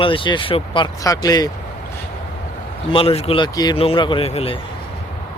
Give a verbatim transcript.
বাংলাদেশে এসব পার্ক থাকলে মানুষগুলা কি নোংরা করে ফেলে।